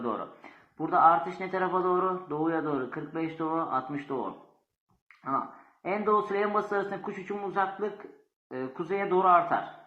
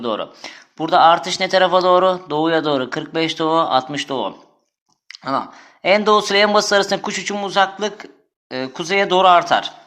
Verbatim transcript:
doğru. Burada artış ne tarafa doğru? Doğuya doğru. kırk beş doğu, altmış doğu. Tamam. En doğusu ile en batısı arasında kuş uçumu uzaklık e, kuzeye doğru artar.